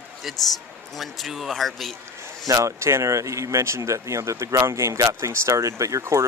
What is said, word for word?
it's went through a heartbeat. Now, Tanner, you mentioned that you know that the ground game got things started, but your quarterback